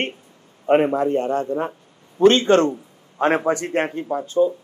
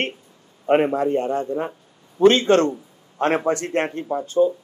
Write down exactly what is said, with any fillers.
અને મારી આરાધના પૂરી કરું અને પછી ત્યાંથી પાછો